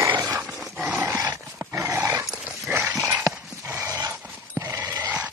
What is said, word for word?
(no speech)